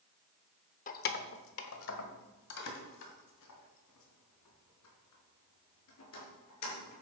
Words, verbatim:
(no speech)